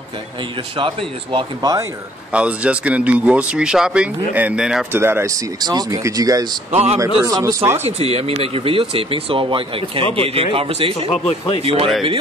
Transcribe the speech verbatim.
Okay, and you just shopping? You just walking by, or? I was just gonna do grocery shopping, mm-hmm. and then after that, I see. Excuse okay. me, could you guys give no, me I'm my just, personal I'm just space? talking to you. I mean, like you're videotaping, so I, I can't public, engage right? in conversation. It's a public place. Do you right? want a video?